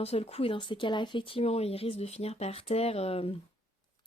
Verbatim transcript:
d'un seul coup, et dans ces cas-là, effectivement, il risque de finir par terre. Euh,